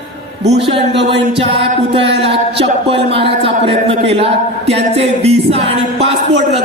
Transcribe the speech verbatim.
भूषण गवईंच्या पुतळ्याला चप्पल मारायचा प्रयत्न केला, त्यांचे व्हिसा आणि पासपोर्ट